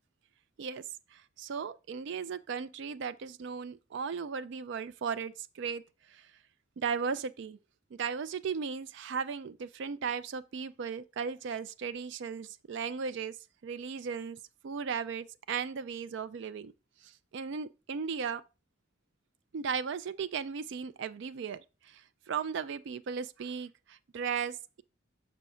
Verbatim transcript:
Yes, so India is a country that is known all over the world for its great diversity. Diversity means having different types of people, cultures, traditions, languages, religions, food habits, and the ways of living. In India, diversity can be seen everywhere. From the way people speak, dress,